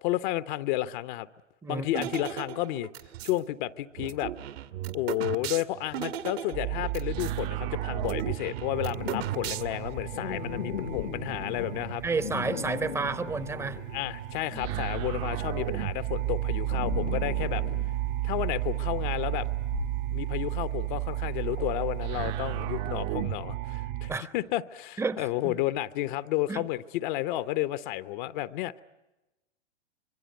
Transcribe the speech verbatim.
เพราะรถไฟมันพังเดือนละครั้งอะครับบางทีอาทิตย์ละครั้งก็มีช่วงพีคแบบพีคๆแบบโอ้โดยเฉพาะอ่ะมันแล้วส่วนใหญ่ถ้าเป็นฤดูฝนนะครับจะพังบ่อยพิเศษเพราะว่าเวลามันรับฝนแรงๆแล้วเหมือนสายมันมีปัญหาปัญหาอะไรแบบนี้ครับไอ้สายสายไฟฟ้าข้างบนใช่ไหมอ่าใช่ครับสายวนมาชอบมีปัญหาถ้าฝนตกพายุเข้าผมก็ได้แค่แบบถ้าวันไหนผมเข้างานแล้วแบบมีพายุเข้าผมก็ค่อนข้างจะรู้ตัวแล้ววันนั้นเราต้องยุบหนอพองหนอโอ้โหโดนหนักจริงครับโดนเขาเหมือนคิดอะไรไม่ออกก็เดินมาใส่ผมว่าแบบเนี้ย